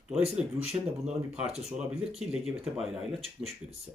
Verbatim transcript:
Dolayısıyla Gülşen de bunların bir parçası olabilir ki L G B T bayrağıyla çıkmış birisi.